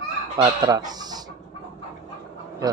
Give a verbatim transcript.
patras.